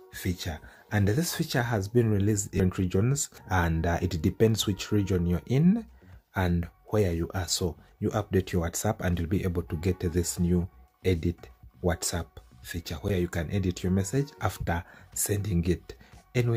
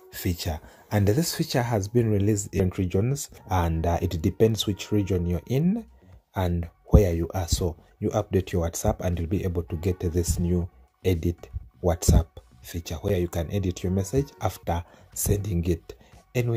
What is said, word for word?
feature, and this feature has been released in regions, and uh, it depends which region you're in and where you are. So you update your WhatsApp and you'll be able to get this new edit WhatsApp feature where you can edit your message after sending it. Anyway,